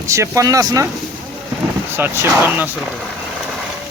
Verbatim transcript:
सातशे पन्नास ना, सातशे पन्नास रुपये.